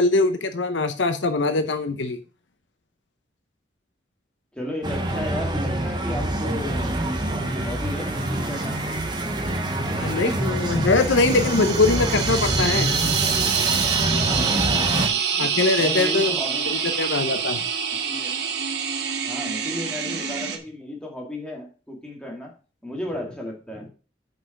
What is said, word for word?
जल्दी उठ के थोड़ा नाश्ता वाश्ता बना देता हूँ उनके लिए। चलो ये अच्छा है यार, नहीं है तो नहीं, लेकिन मजबूरी में करना पड़ता है, अकेले रहते हैं तो करना आ जाता है। हाँ, इसीलिए मैं भी बता रहा था कि मेरी तो हॉबी है कुकिंग करना, मुझे बड़ा अच्छा लगता है।